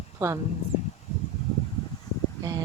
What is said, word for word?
fun.